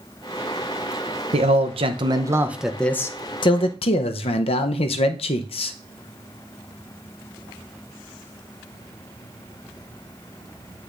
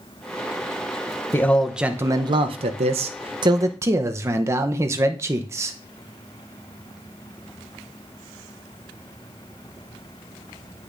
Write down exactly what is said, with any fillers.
The old gentleman laughed at this, till the tears ran down his red cheeks.